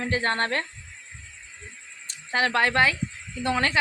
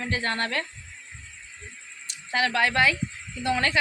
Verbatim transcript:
কমেন্টে জানাবে। তাহলে বাই বাই। কিন্তু অনেক